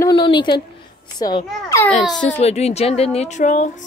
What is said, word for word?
No, no, Nathan. So, and since we're doing gender neutral,